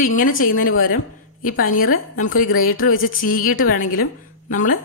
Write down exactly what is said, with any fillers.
ഇങ്ങനെ ചെയ്യുന്നതിന് പകരം ഈ പനീർ നമുക്കൊരു ഗ്രേറ്റർ വെച്ച് ചീകിയിട്ട് വേണമെങ്കിലും നമ്മൾ